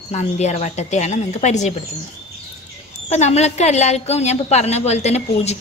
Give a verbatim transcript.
നന്ദ്യാർ വട്ടത്തെയാണ് നിങ്ങൾക്ക് പരിചയപ്പെടുത്തുന്നത്. അപ്പോൾ നമ്മളൊക്കെ എല്ലാവർക്കും ഞാൻ ഇപ്പോൾ പറഞ്ഞ പോലെ തന്നെ പൂജ